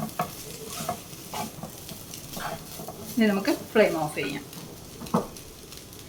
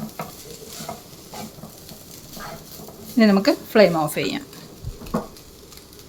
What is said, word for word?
ഇനി നമുക്ക് flame off ചെയ്യാം.